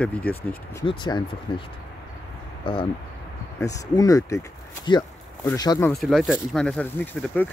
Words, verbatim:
Videos nicht. Ich nutze sie einfach nicht. Ähm, es ist unnötig. Hier, oder schaut mal, was die Leute, ich meine, das hat jetzt nichts mit der Birke